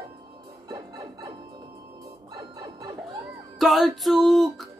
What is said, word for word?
Goldzug!